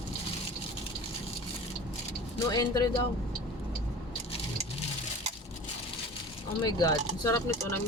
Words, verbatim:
No entry daw. Oh my god, ang sarap nito.